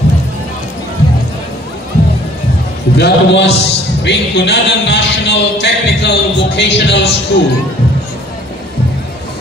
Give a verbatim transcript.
That was Ringkunadan National Technical Vocational School.